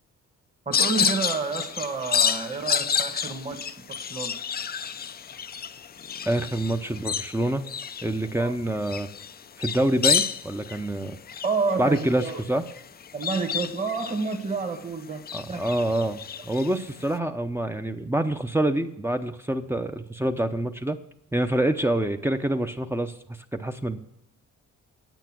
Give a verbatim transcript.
ما تقول لي كده يا اسطى، ايه رايك في اخر ماتش في برشلونه؟ اخر ماتش لبرشلونة اللي كان آه، في الدوري باين ولا كان آه، اه بعد كان الكلاسيكو صح؟ كان بعد كده اه اخر ماتش ده على طول ده اه صح. اه آه. هو بص الصراحة او ما يعني بعد الخسارة دي، بعد الخسارة بتاع الخسارة بتاعت الماتش ده، هي ما فرقتش قوي كده كده. برشلونة خلاص حس- كانت حاسمة